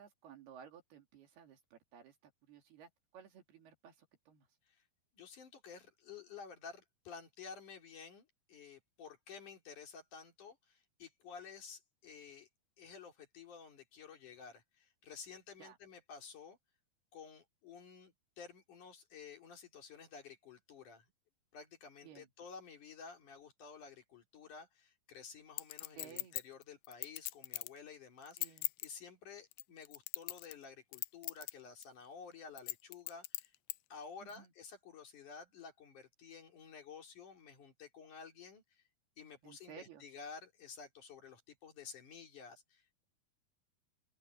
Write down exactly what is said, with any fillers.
cuando algo te empieza a despertar esta curiosidad? ¿Cuál es el primer paso que tomas? Yo siento que es, la verdad, plantearme bien eh, por qué me interesa tanto y cuál es, eh, es el objetivo a donde quiero llegar. Ya. Recientemente me pasó con un term- unos, eh, unas situaciones de agricultura. Prácticamente Bien. toda mi vida me ha gustado la agricultura. Crecí más o menos en el Ok. interior del país con mi abuela y demás. Sí. Y siempre me gustó lo de la agricultura, que la zanahoria, la lechuga. Ahora Ujú. esa curiosidad la convertí en un negocio, me junté con alguien y me ¿En puse a serio? investigar, exacto, sobre los tipos de semillas,